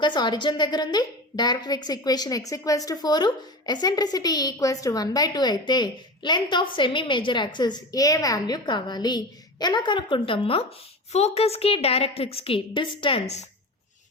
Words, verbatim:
Focus origin దగ్గర ఉంది, directrix equation X equals to four, eccentricity equals to one by two అయితే length of semi major axis A value కావాలి? ఎలా కనుక్కుంటామో, ఫోకస్కి డైరెక్ట్రిక్స్కి distance